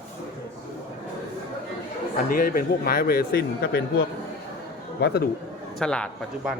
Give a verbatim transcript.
อันนี้ก็จะเป็นพวกไม้เรซินก็เป็นพวกวัสดุฉลาดปัจจุบัน